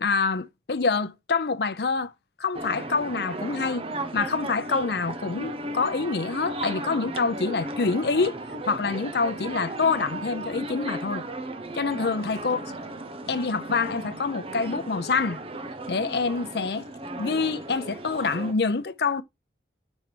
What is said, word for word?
À, bây giờ trong một bài thơ không phải câu nào cũng hay, mà không phải câu nào cũng có ý nghĩa hết. Tại vì có những câu chỉ là chuyển ý, hoặc là những câu chỉ là tô đậm thêm cho ý chính mà thôi. Cho nên thường thầy cô, em đi học văn em phải có một cây bút màu xanh để em sẽ ghi, em sẽ tô đậm những cái câu